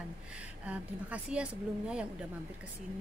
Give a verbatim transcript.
Uh, terima kasih ya sebelumnya yang udah mampir ke sini.